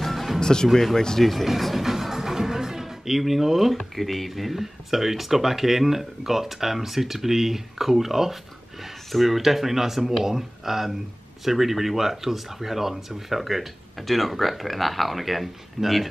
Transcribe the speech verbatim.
Such a weird way to do things. Evening all. Good evening. So we just got back in, got um, suitably cooled off. Yes. So we were definitely nice and warm. Um, so it really, really worked, all the stuff we had on, so we felt good. I do not regret putting that hat on again. No. Needed